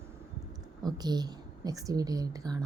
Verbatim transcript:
Okay, next video ആയിട്ട് കാണാം.